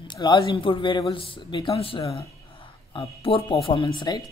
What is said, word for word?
large input variables becomes uh, uh, poor performance, right?